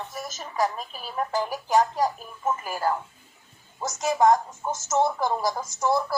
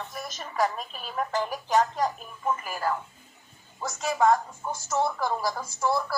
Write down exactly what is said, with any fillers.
Translation करने के लिए मैं पहले क्या क्या इनपुट ले रहा हूँ, उसके बाद उसको स्टोर करूंगा। तो स्टोर